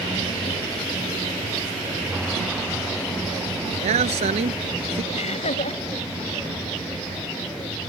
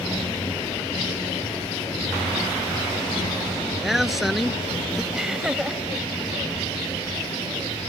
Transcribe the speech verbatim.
Yeah, Sonny.